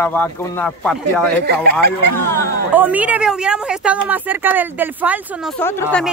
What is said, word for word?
Va con una pateada de caballo. O oh, mire, ve, hubiéramos estado más cerca del, del falso nosotros. Ajá. También.